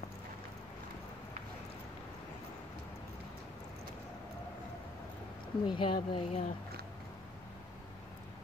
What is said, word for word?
We have a uh,